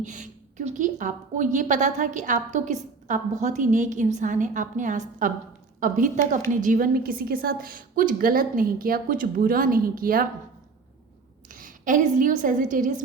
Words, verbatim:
क्योंकि आपको ये पता था कि आप तो किस आप बहुत ही नेक इंसान हैं, आपने आज अब अभी तक अपने जीवन में किसी के साथ कुछ गलत नहीं किया, कुछ बुरा नहीं किया। एरीज, लियो, सैजिटेरियस